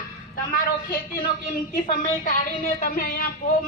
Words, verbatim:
તમારો ખેતીનો કિંમતી સમય કાઢીને તમે અહીંયા બહુ